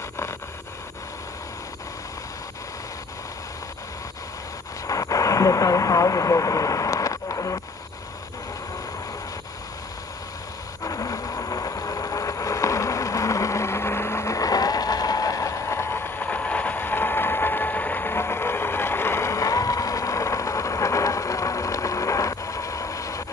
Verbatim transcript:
Metal house is opening. Opening.